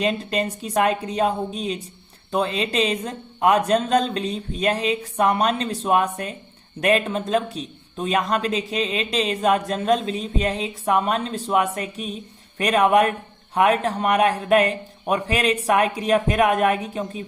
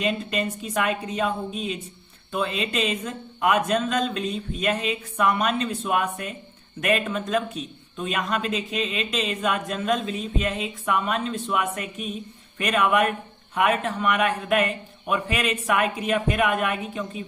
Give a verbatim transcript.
Present tense की सहायक क्रिया होगी इज। तो it is a general belief, यह एक सामान्य विश्वास है, दैट मतलब कि, तो यहाँ पे देखिए it is a general belief, यह एक सामान्य विश्वास है कि, फिर आवर हार्ट हमारा हृदय, और फिर एक सहायक क्रिया फिर आ जाएगी क्योंकि